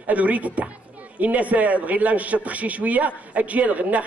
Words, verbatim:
هذو ريكتا الناس بغي لها نشط شي شويه اجي الغناء